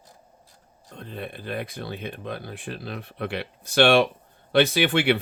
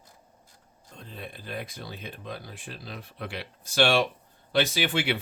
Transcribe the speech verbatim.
Oh, did I, did I accidentally hit a button I shouldn't have? Okay, so let's see if we can